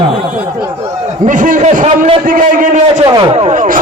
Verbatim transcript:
মিছিলকে সামনের দিকে এগিয়ে নিয়ে চলো।